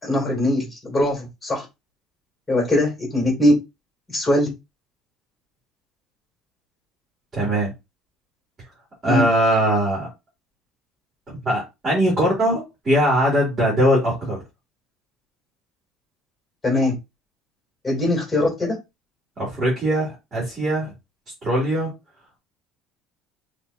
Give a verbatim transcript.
نهر النيل. برافو صح. يبقى كده اتنين اتنين. السؤال تمام. آه... أنهي قارة فيها عدد دول أكتر؟ تمام، اديني اختيارات كده. أفريقيا، آسيا، أستراليا،